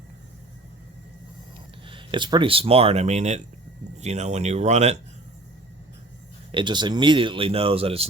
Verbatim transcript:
It's pretty smart. I mean, it, you know, when you run it, it just immediately knows that it's